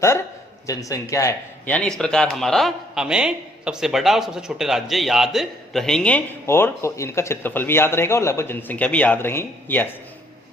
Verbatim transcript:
सत्तर जनसंख्या है। यानी इस प्रकार हमारा हमें सबसे बड़ा और सबसे छोटे राज्य याद रहेंगे और तो इनका क्षेत्रफल भी याद रहेगा और लगभग जनसंख्या भी याद रहेगी। यस।